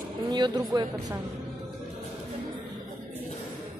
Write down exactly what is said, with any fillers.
У нее другой пацан.